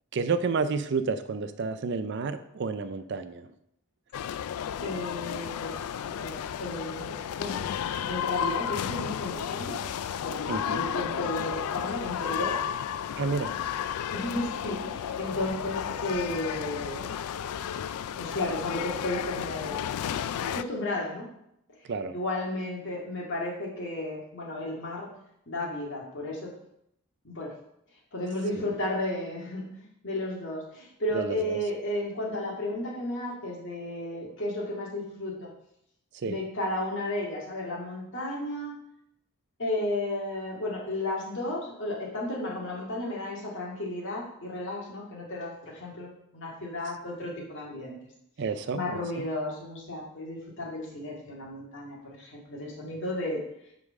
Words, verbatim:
¿Qué es lo que más disfrutas cuando estás en el mar o en la montaña? Eh, pues, bueno, en realidad yo soy muy sensible a Ujú. cualquier tipo de carne, entre ellas. Ah, mira. Sí, entonces, eh, pues claro, es algo que estoy como acostumbrada, ¿no? Claro. Igualmente, me parece que, bueno, el mar da vida, por eso, bueno, podemos Sí, disfrutar de, de los dos. de Pero los dos. eh, en cuanto a la pregunta que me haces de qué es lo que más disfruto de Sí. cada una de ellas, a ver, la montaña, eh, bueno, las dos, o la- eh, tanto el mar como la montaña me dan esa tranquilidad y relax, ¿no? Que no te da, por ejemplo, una ciudad, otro tipo de ambientes Eso, más eso. ruidosos, o sea, puedes disfrutar del silencio en la montaña, por ejemplo, del sonido